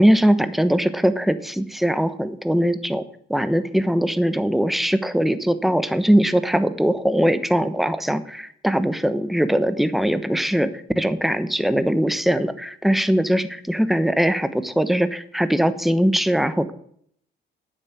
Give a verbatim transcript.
面上反正都是客客气气，然后很多那种玩的地方都是那种螺蛳壳里做道场，就你说它有多宏伟壮观，好像大部分日本的地方也不是那种感觉那个路线的。但是呢，就是你会感觉哎还不错，就是还比较精致啊，然后